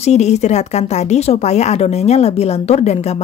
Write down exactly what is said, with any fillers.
diistirahatkan tadi supaya adonannya lebih lentur dan gampang